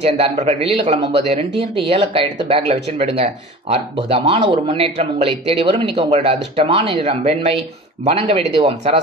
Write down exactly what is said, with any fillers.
சேர்ந்த அன்பர்கள் வெளியில் கிளம்பும்போது ரெண்டு ரெண்டு ஏலக்காய் எடுத்து பேக்கில் வச்சுன்னு விடுங்க. அற்புதமான ஒரு முன்னேற்றம் உங்களை தேடி வரும். இன்னைக்கு உங்களோட அதிர்ஷ்டமான நிறம் வெண்மை. வணங்க வேண்டிய தெய்வம் சரஸ்வதி.